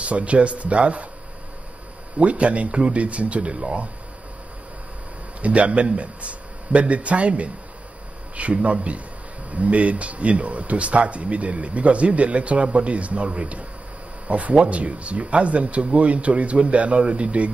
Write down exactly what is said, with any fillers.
suggest that we can include it into the law, in the amendments, but the timing should not be made, you know, to start immediately. Because if the electoral body is not ready, of what mm. use? You ask them to go into it when they are not ready, they